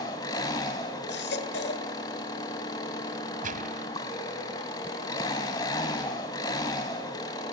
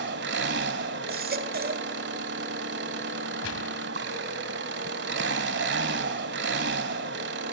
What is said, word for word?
(no speech)